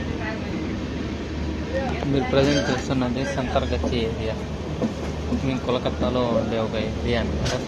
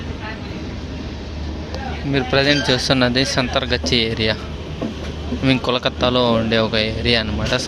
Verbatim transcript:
మీరు ప్రజెంట్ చూస్తున్నది సంతర్గచ్చి ఏరియా, మేము కోలకత్తాలో ఉండే ఒక ఏరియా అనమాట.